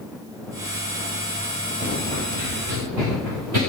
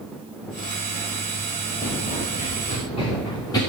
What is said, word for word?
(no speech)